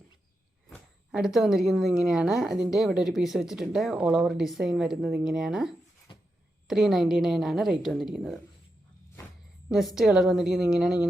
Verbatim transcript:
അടുത്ത് വന്നിരിക്കുന്നത് ഇങ്ങനെയാണ്. അതിൻ്റെ ഇവിടെ ഒരു പീസ് വെച്ചിട്ടുണ്ട്. ഓൾ ഓവർ ഡിസൈൻ വരുന്നത് ഇങ്ങനെയാണ്. ത്രീ നയൻറ്റി നയൻ ആണ് റേറ്റ് വന്നിരിക്കുന്നത്. നെക്സ്റ്റ് കളർ വന്നിരിക്കുന്നത് ഇങ്ങനെയാണ്. ഇങ്ങനെ